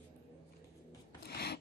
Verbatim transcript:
(no speech)